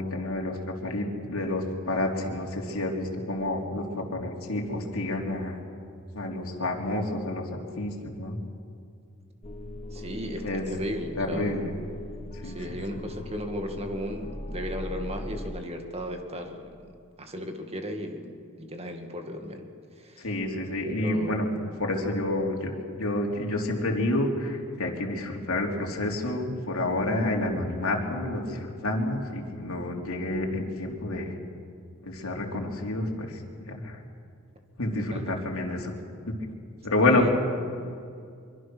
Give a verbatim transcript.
el tema de los paparazzi, de los paparazzi. No sé si has visto cómo los paparazzi hostigan a, a los famosos, a los artistas, ¿no? Sí, es, es terrible. Terrible. Sí, sí, hay una cosa que uno como persona común debería valorar más, y eso es la libertad de estar, hacer lo que tú quieras y, y que a nadie le importe también. Sí, sí, sí. Y Pero, bueno, por eso yo, yo, yo, yo siempre digo que hay que disfrutar el proceso. Por ahora, el anonimato lo disfrutamos, y cuando llegue el tiempo de, de ser reconocidos, pues ya, disfrutar también de eso. Pero bueno.